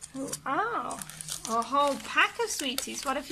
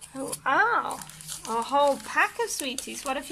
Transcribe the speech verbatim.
Oh, a whole pack of sweeties. What if